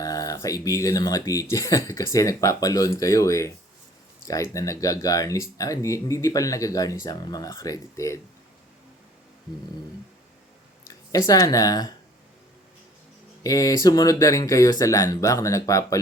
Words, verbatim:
uh, kaibigan ng mga teacher kasi nagpapaloan kayo eh. Kahit na nag-garnish, ah, hindi, hindi pala nag-garnish ang mga accredited. Hmm. Eh sana, eh sumunod na rin kayo sa land bank na nagpapaloan